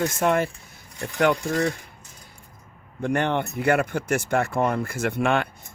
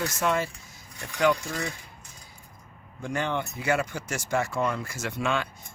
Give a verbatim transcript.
side, it fell through. But now you got to put this back on, because if not,